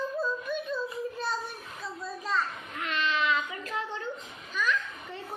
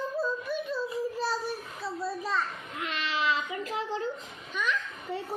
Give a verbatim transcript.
आपण काय करू? हा